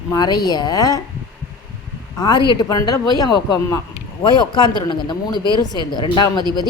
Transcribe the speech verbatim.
மறைய ஆறு எட்டு பன்னெண்டில் போய் அங்கே உட்கா போய் உட்காந்துருணுங்க இந்த மூணு பேரும் சேர்ந்து ரெண்டாம் அதிபதி